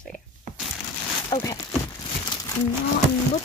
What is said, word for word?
But yeah. Okay. Now I'm looking